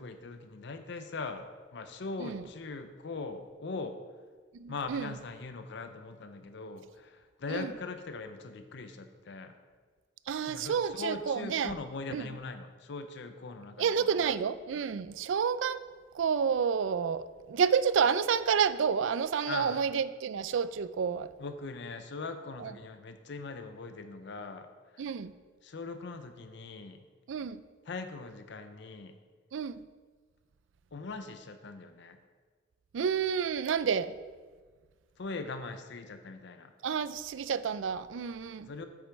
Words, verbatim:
こへ行った時に大体さ、まあ、小中高をまあ皆さん言うのかなと思ったんだけど、大学から来たから今ちょっとびっくりしちゃって。ああ、小中高ね。小中高の思い出は何もないの？小中高の中で。いや、なくないよ。うん。小学校、逆にちょっとあのさんからどう？あのさんの思い出っていうのは小中高は。僕ね、小学校の時にはめっちゃ今でも覚えてるのが、うん、小ろくの時に、うん、体育の時間に、うん、おもらししちゃったんだよね。うーん、なんで？トイレ我慢しすぎちゃったみたいな。ああ、しすぎちゃったんだ。うんうん。それを